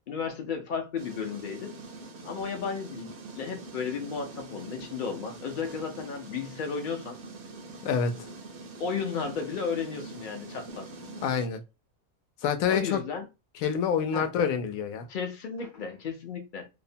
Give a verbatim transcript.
Üniversitede farklı bir bölümdeydim. Ama o yabancı dille hep böyle bir muhatap olma, içinde olma. Özellikle zaten hani bilgisayar oynuyorsan Evet. oyunlarda bile öğreniyorsun yani çatpat. Aynen. Zaten O en çok yüzden kelime ha, oyunlarda öğreniliyor ya. kesinlikle, kesinlikle.